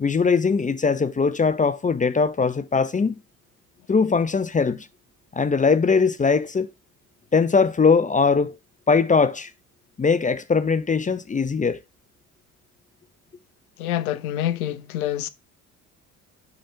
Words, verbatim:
Visualizing it as a flowchart of data process passing through functions helps, and libraries like TensorFlow or PyTorch make experimentations easier. Yeah, that make it less